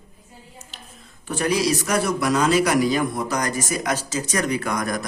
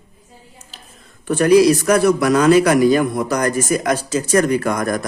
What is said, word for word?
तो चलिए, इसका जो बनाने का नियम होता है जिसे स्ट्रक्चर भी कहा जाता है